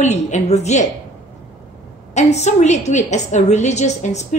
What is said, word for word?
and revered, and some relate to it as a religious and spiritual